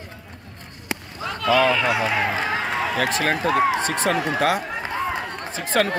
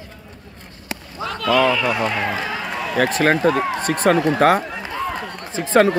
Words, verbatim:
Excellent, అది six అనుకుంటా, six అనుకుంటా.